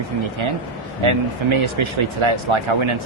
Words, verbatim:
from the can. And for me, especially today, it's like I went into